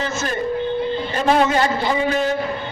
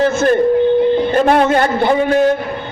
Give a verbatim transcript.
এবং এক ধরনের